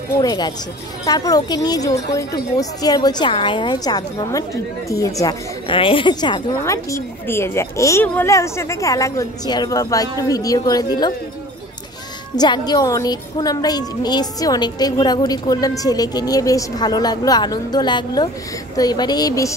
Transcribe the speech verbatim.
পড়ে গেছে। তারপর ওকে নিয়ে জোর করে একটু বসছি আর বলছি আয় আয় চাঁদ মামা টিপ দিয়ে যা, আয় আয় চাঁদ মামা টিপ দিয়ে যা, এই বলে ওর সাথে খেলা করছি। আর বাবা একটু ভিডিও করে দিল। যাকে অনেকক্ষণ আমরা এসছি, অনেকটাই ঘোরাঘুরি করলাম ছেলেকে নিয়ে, বেশ ভালো লাগলো, আনন্দ লাগলো। তো এবারে বেশি